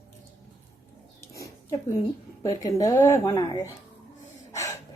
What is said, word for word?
จะพึ่งเปิดกันเด้อหัวหน้าเลย